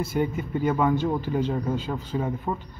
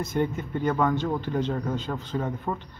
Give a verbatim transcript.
Selektif bir yabancı ot ilacı arkadaşlar Fusilade Fort.